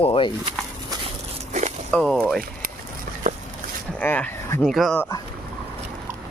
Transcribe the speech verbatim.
โอ้ยโอ้ยอ่ะนี่ก็